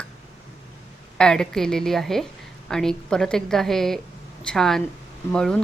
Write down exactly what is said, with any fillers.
add केलेली आहे आणि परत एकदा हे छान मळून